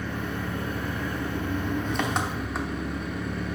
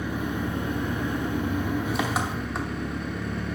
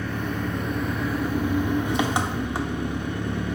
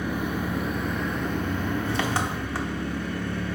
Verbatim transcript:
(no speech)